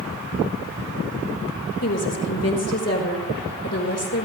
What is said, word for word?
He was as convinced as ever that unless there